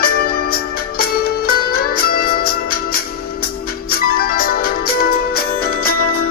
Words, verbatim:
(no speech)